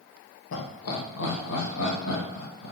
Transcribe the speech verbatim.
(no speech)